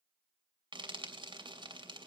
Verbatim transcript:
(no speech)